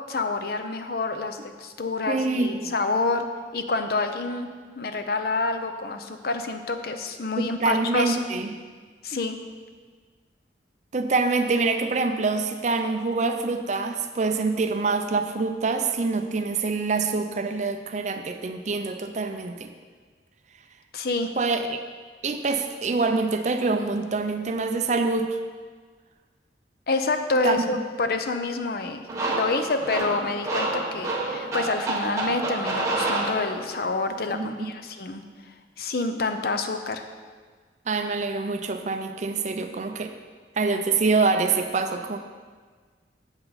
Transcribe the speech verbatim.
saborear mejor las texturas sí. y sabor, y cuando alguien me regala algo con azúcar siento que es muy empachoso. Sí. Totalmente, mira que por ejemplo si te dan un jugo de frutas puedes sentir más la fruta si no tienes el azúcar, el edulcorante, te entiendo totalmente. Sí. Pues, y pues igualmente te ayuda un montón en temas de salud. Exacto, eso, por eso mismo eh, lo hice, pero me di cuenta que pues al final me terminó gustando el sabor de la comida sin, sin tanta azúcar. Ay, me alegro mucho, Fanny, que en serio como que hayas decidido dar ese paso como